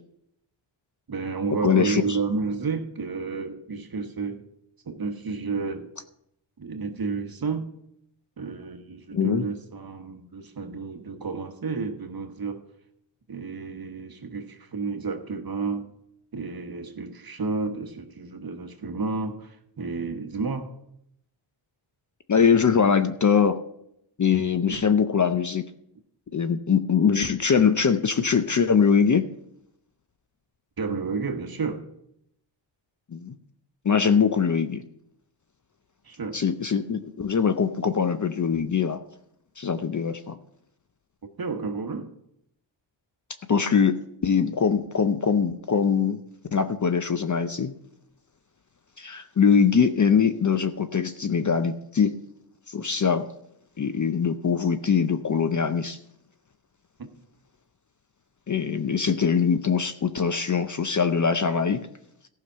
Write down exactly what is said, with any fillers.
Ben, on va Beaucoup de parler de choses. la musique, euh, puisque c'est c'est un sujet intéressant. Euh, je te Mhm. laisse en le soin de, de commencer et de nous dire et ce que tu fais exactement. Et est-ce que tu chantes, est-ce que tu joues des instruments? Et dis-moi. Là, je joue à la guitare et j'aime beaucoup la musique. Et, mm, mm, je- tu aimes, tu aimes- est-ce que tu, tu aimes le reggae? J'aime le reggae, bien sûr. Mhm. Moi, j'aime beaucoup le reggae. Bien sûr. C'est, c'est, j'aimerais qu'on qu'on parle un peu du reggae, là, si ça te dérange pas. Ok, aucun problème. Parce que, et comme, comme, comme, comme la plupart des choses en Haïti, le reggae est né dans un contexte d'inégalité sociale, et, et de pauvreté et de colonialisme. Et, et c'était une réponse aux tensions sociales de la Jamaïque